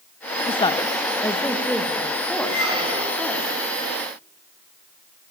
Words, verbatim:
Besides, as this is, of course,